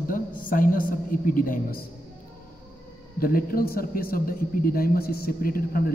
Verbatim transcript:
the sinus of epididymis. The lateral surface of the epididymis is separated from the